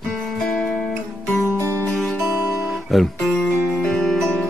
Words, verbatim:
Um,